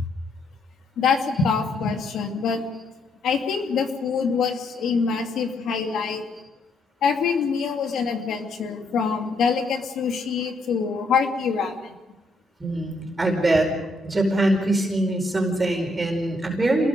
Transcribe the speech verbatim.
That's a tough question, but I think the food was a massive highlight. Every meal was an adventure, from delicate sushi to hearty ramen. I bet Japan cuisine is something in a very